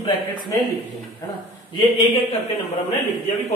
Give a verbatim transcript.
Brackets में लिख लेंगे, है ना। ये एक एक करके नंबर हमने लिख दिया। अभी